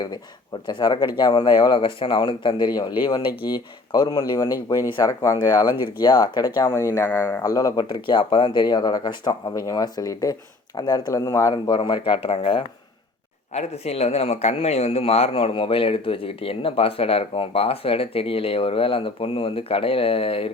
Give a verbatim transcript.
ஒருத்தன் சரக்கு அடிக்காமல் இருந்தால் எவ்வளோ கஷ்டம்னு அவனுக்கு தான் தெரியும். லீவ் அன்னைக்கு கவர்மெண்ட் லீவ் அன்னைக்கு போய் நீ சரக்கு வாங்க அலைஞ்சிருக்கியா, கிடைக்காம நீ நாங்கள் அல்லலப்பட்டிருக்கியா, அப்போ தான் தெரியும் அதோட கஷ்டம் அப்படிங்கிற மாதிரி சொல்லிவிட்டு அந்த இடத்துல வந்து மாறன் போகிற மாதிரி காட்டுறாங்க. அடுத்த சீனில் வந்து நம்ம கண்மணி வந்து மாறனோட மொபைல் எடுத்து வச்சுக்கிட்டு என்ன பாஸ்வேர்டாக இருக்கும், பாஸ்வேர்டே தெரியலையே, ஒருவேளை அந்த பொண்ணு வந்து கடையில்